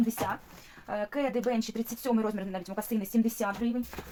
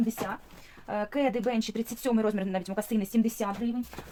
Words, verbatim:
сімдесят. Кеди бенчі тридцять сьомий розмір, навіть мокасини сімдесят гривень.